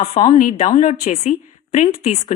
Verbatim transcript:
ఆ ఫామ్ని డౌన్లోడ్ చేసి ప్రింట్ తీసుకుని